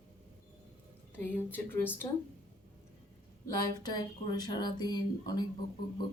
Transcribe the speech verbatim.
তো এই হচ্ছে ড্রেসটা। লাইভটা করে সারাদিন অনেক বক বক বক